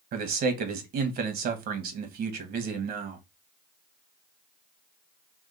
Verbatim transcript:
For the sake of his infinite sufferings in the future, visit him now.